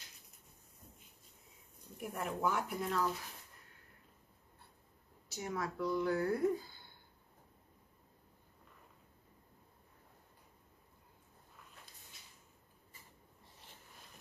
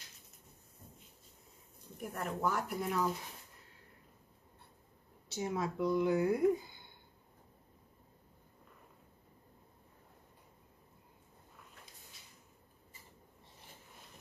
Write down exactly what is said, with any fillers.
Give that a wipe, and then I'll do my blue.